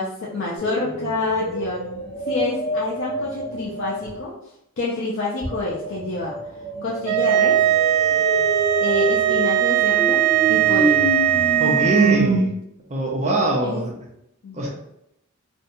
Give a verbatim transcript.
mazorca, lleva, si es, hay sancocho trifásico, que el trifásico es que lleva costilla de res, eh, espinazo de cerdo y pollo. Ok. Oh, Y, wow. O sea,